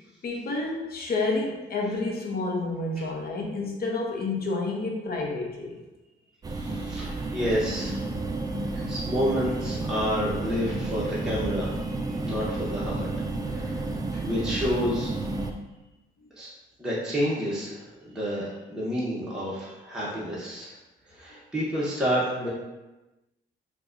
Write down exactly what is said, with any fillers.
People sharing every small moments online instead of enjoying it privately. Yes, moments are lived for the camera, not for the heart, which shows s- that changes the the meaning of happiness. People start